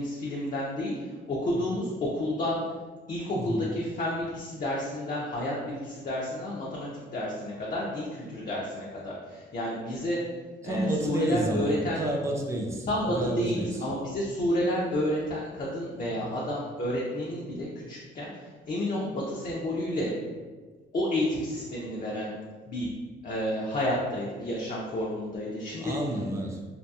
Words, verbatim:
filmden değil, okuduğumuz okuldan, ilkokuldaki fen bilgisi dersinden, hayat bilgisi dersinden, matematik dersine kadar, dil kültürü dersine kadar. Yani bize tam e, sureler öğreten, batı değiliz. Tam batı değiliz ama bize sureler öğreten kadın veya adam, öğretmenin bile küçükken emin ol batı sembolüyle o eğitim sistemini veren bir e, hayattaydı, bir yaşam formundaydı. Şimdi anladım.